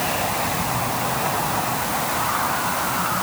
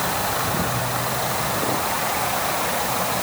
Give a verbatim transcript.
(no speech)